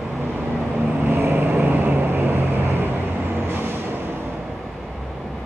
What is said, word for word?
(no speech)